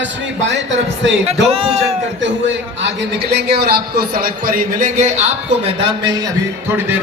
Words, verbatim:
श्री बाएं तरफ से गौ पूजन करते हुए आगे निकलेंगे और आपको सड़क पर ही मिलेंगे, आपको मैदान में ही अभी थोड़ी देर